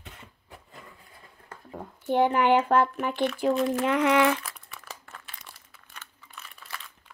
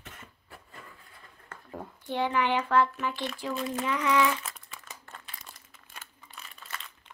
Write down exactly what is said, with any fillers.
Tuh, ya Naya Fatma kejunya ha.